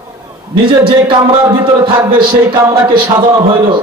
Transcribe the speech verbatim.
নিজে যে কামরার ভিতরে থাকবে সেই কামরাকে সাজানো হইল